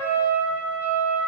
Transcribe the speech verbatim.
(no speech)